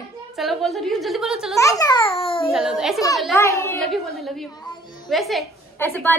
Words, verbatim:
चलो बोल दो जल्दी बोलो, चलो चलो, चलो ऐसे बोलो, लव यू बोल दो, लव यू वैसे ऐसे